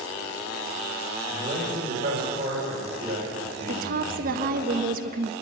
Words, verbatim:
The tops of the high windows were